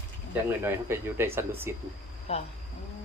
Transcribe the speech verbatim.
อย่างหน่อยๆเขาก็อยู่ได้สันดุสิตค่ะ